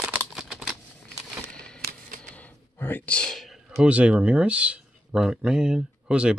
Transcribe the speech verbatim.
All right, Jose Ramirez, Ron McMahon, Jose